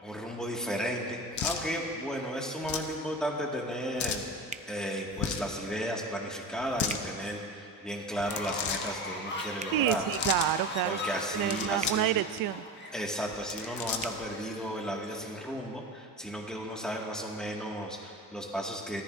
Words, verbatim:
un rumbo diferente. Aunque, bueno, es sumamente importante tener eh, pues las ideas planificadas y tener bien claro las metas que uno quiere lograr. Sí, sí, claro, claro. Porque así, una, así, una dirección. Exacto, así uno no anda perdido en la vida sin rumbo, sino que uno sabe más o menos los pasos que